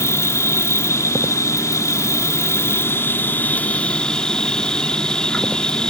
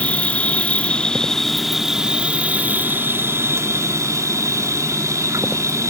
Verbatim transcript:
(no speech)